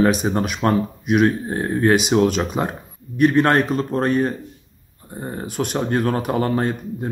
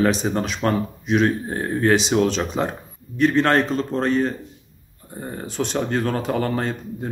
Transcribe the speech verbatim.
Üniversite danışman jüri üyesi olacaklar. Bir bina yıkılıp orayı e, sosyal bir donatı alanına